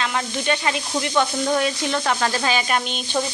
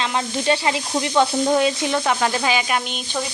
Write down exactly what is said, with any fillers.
আমার দুটো শাড়ি খুবই পছন্দ হয়েছিল, তো আপনাদের ভাইয়াকে আমি ছবি